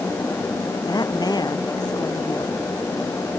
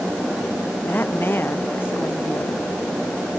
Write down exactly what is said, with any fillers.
That man is going to be a